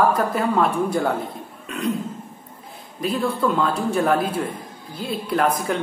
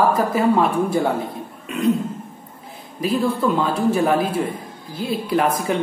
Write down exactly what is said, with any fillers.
बात करते हैं हम माजून जलाली की। देखिए दोस्तों, माजून जलाली जो है ये एक क्लासिकल